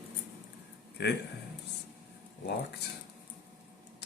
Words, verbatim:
Okay, it's locked.